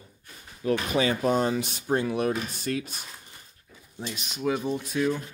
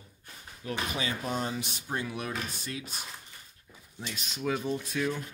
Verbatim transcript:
little clamp-on spring-loaded seats. They swivel too.